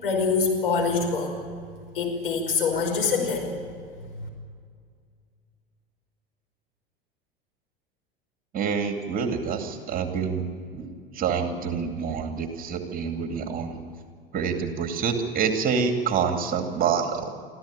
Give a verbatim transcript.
produce polished work. It takes so much discipline. It really does. I've been trying to more discipline with my own creative pursuit. It's a constant battle.